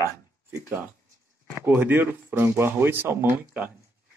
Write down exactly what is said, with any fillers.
carne. Fica cordeiro, frango, arroz, salmão e carne.